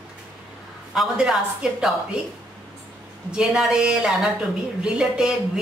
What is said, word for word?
আমাদের আজকের topic general anatomy related